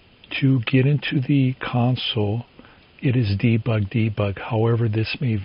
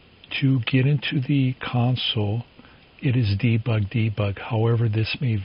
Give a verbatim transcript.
To get into the console, it is debug debug. However, this may